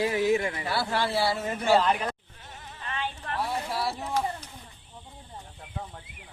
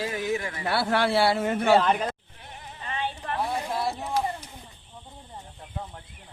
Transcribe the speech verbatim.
మర్చిపోయినా